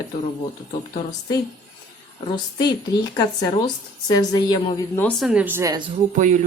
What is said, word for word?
ту роботу. Тобто рости. Рости, трійка – це рост, це взаємовідносини вже з групою людей.